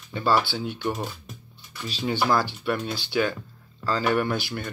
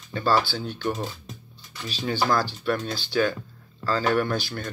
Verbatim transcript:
nebát se nikoho. Můžeš mě zmátit ve městě, ale nevemeš mi